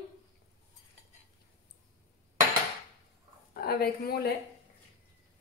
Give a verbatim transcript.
avec mon lait.